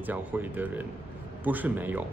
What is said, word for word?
教会的人不是没有，